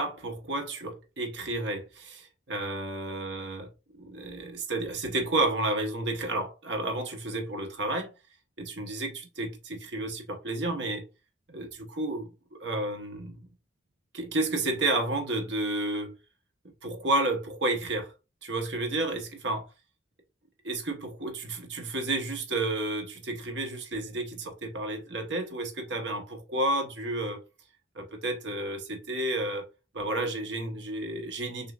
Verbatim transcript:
pourquoi tu écrirais? Heu, et c'est-à-dire, c'était quoi avant la raison d'écrire? Alors, av avant tu le faisais pour le travail et tu me disais que tu t'é tu écrivais aussi par plaisir, mais, heu, du coup, hem, qu'est qu'est-ce que c'était avant de de pourquoi le pourquoi écrire? Tu vois ce que je veux dire? Est-ce que enfin, est-ce que pourquoi tu le f tu le faisais juste, heu, tu t'écrivais juste les idées qui te sortaient par les la tête? Ou est-ce que tu avais un pourquoi du, heu heu, peut-être, heu, c'était, heu, bah, voilà, j'ai j'ai une j'ai j'ai une id